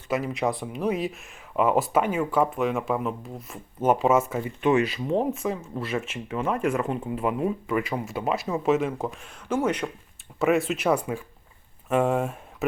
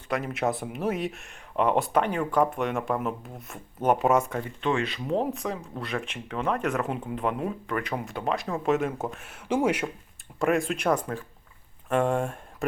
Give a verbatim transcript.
останнім часом. Ну і а, останньою каплею, напевно, була поразка від тої ж Монци вже в чемпіонаті з рахунком два нуль, причому в домашньому поєдинку. Думаю, що при сучасних е,